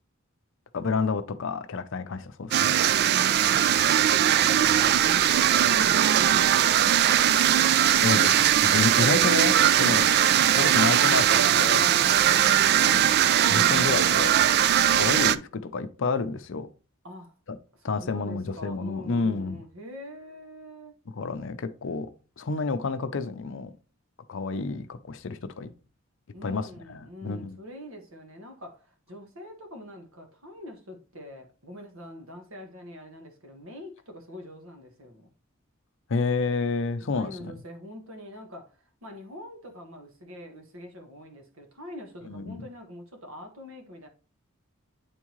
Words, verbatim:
とかブランドとかキャラクターに関してはそうですね。うん、意外とね、すごい、僕も泣いてます。可愛い服とかいっぱいあるんですよ。あ、男性ものも女性ものも。うん。だからね、結構そんなにお金かけずにも可愛い格好してる人とか い, いっぱいいますね。うん、うん、それいいですよね。なんか女性とかもなんかタイの人ってごめんなさい、男性相手にあれなんですけど、メイクとかすごい上手なんですよ。へえ、そうなんですね。タイの女性本当になんか、まあ日本とかまあ薄毛薄化粧が多いんですけど、タイの人とか本当になんかもうちょっとアートメイクみたいな。